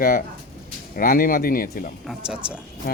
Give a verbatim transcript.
রানী মাদি নিয়েছিলাম। আচ্ছা আচ্ছা।